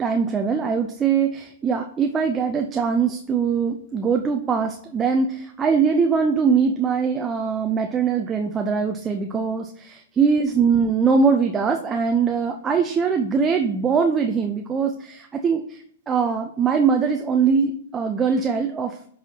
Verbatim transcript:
time travel, I would say, yeah, if I get a chance to go to past, then I really want to meet my uh, maternal grandfather, I would say, because he is n- no more with us, and uh, I share a great bond with him, because I think uh, my mother is only a girl child of